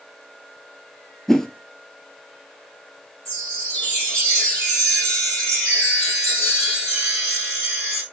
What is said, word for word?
(no speech)